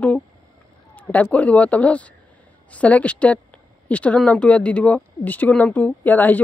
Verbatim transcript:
Two type কৰি দিব। তাৰপিছত ছিলেক্ট ষ্টেট ষ্টেটৰ নামটো ইয়াত দি দিব, ডিষ্ট্ৰিক্টৰ নামটো ইয়াত আহি যাব।